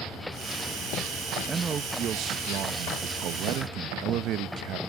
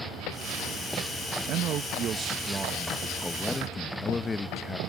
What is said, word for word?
Enlil feels strong with his poetic and elevated character.